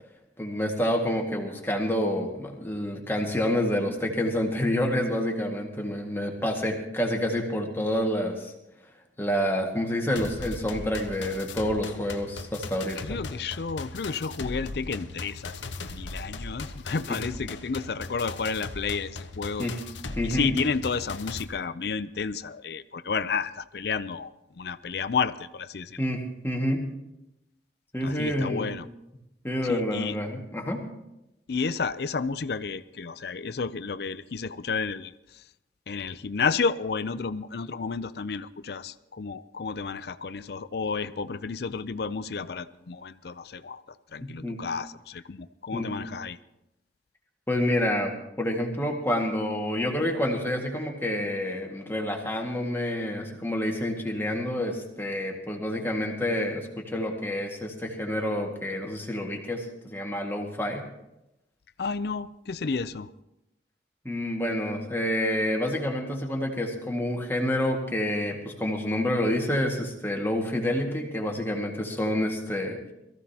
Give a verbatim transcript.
Pues me he estado como que buscando l- canciones de los Tekkens anteriores, básicamente. Me, me pasé casi casi por todas las, la, ¿cómo se dice? Los, el soundtrack de, de todos los juegos hasta ahorita. Creo que yo creo que yo jugué el Tekken tres hace mil años. Me parece que tengo ese recuerdo de jugar en la Play de ese juego. Y sí, tienen toda esa música medio intensa. eh, porque bueno, nada, estás peleando una pelea a muerte, por así decirlo. Mm, ujú. Sí, Así que está sí, bueno. sí, la, Sí, la, y, la- ajá. y esa, esa música que, que, o sea, eso es lo que quise escuchar en el, en el gimnasio o en otro, en otros momentos también lo escuchás. ¿Cómo, cómo te manejas con eso? ¿O, es, o preferís otro tipo de música para tus momentos, no sé, cuando estás tranquilo en tu casa, no sé, cómo, cómo te manejas ahí? Pues mira, por ejemplo, cuando yo creo que cuando estoy así como que relajándome, así como le dicen chileando, este, pues básicamente escucho lo que es este género que no sé si lo ubiques, que se llama lo-fi. Ay, no, ¿qué sería eso? Mm, Bueno, eh, básicamente se cuenta que es como un género que, pues como su nombre lo dice, es este low fidelity, que básicamente son este